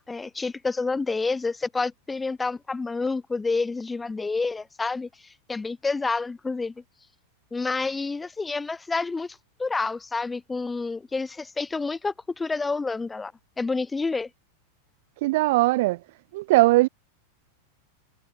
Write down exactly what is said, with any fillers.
é, típicas holandesas. Você pode experimentar um tamanco deles de madeira, sabe? Que é bem pesado, inclusive. Mas, assim, é uma cidade muito cultural, sabe? Com... que eles respeitam muito a cultura da Holanda lá. É bonito de ver. Que da hora. Então, eu